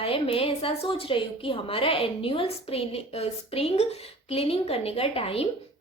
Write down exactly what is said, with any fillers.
मैं ऐसा सोच रही हूँ कि हमारा एनुअल स्प्रिंग स्प्रिंग क्लीनिंग करने का टाइम